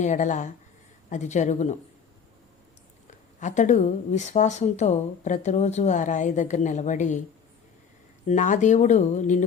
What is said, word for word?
ఎడల అది జరుగును. అతడు విశ్వాసంతో ప్రతిరోజు ఆ రాయి దగ్గర నిలబడి, నా దేవుడు నిన్ను